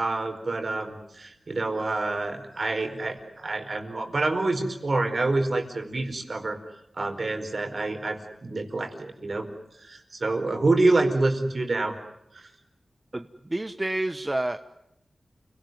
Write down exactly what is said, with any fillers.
Uh, but um, you know, uh, I, I, I, I'm, but I'm always exploring. I always like to rediscover uh, bands that I, I've neglected. You know, so uh, who do you like to listen to now? But these days, uh,